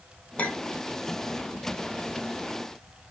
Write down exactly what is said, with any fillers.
(no speech)